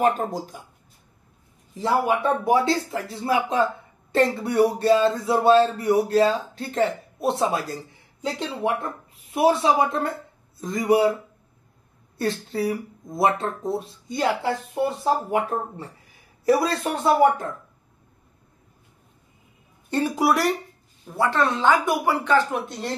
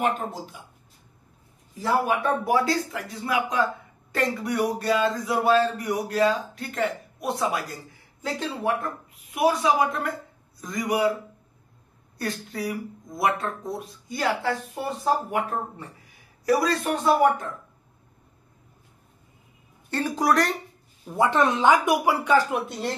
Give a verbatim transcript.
Water बोलता। यहाँ water bodies था जिसमें आपका टैंक भी हो गया, रिजर्वायर भी हो गया, ठीक है, वो सब आ जाएंगे। लेकिन वाटर सोर्स ऑफ वाटर में रिवर, स्ट्रीम, वाटर कोर्स, ये आता है सोर्स ऑफ वाटर में। Every source of water including water locked open cast working है।